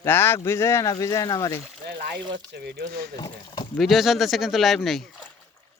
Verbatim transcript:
রাখ ভিজে না ভিজে না আমারে লাইভ হচ্ছে ভিডিও চলতেছে ভিডিও চলতেছে কিন্তু লাইভ নেই